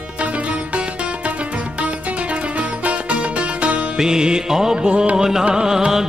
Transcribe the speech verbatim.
पे अबोला